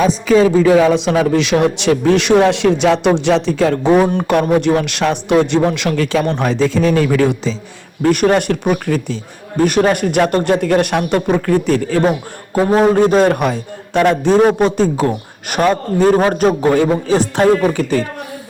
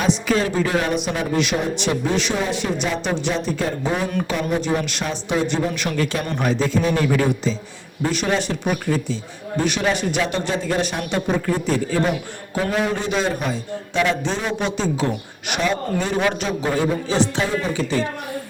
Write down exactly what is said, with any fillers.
আজকের ভিডিওর আলোচনার বিষয় হচ্ছে বৃষ রাশির জাতক জাতিকার গুণ, কর্মজীবন, স্বাস্থ্য ও জীবনসঙ্গী কেমন হয় দেখে নিন এই ভিডিওতে। বৃষ রাশির প্রকৃতি। বৃষ রাশির জাতক জাতিকারা শান্ত প্রকৃতির এবং কোমল হৃদয়ের হয়। তারা দৃঢ় প্রতিজ্ঞ, সৎ, নির্ভরযোগ্য এবং স্থায়ী প্রকৃতির।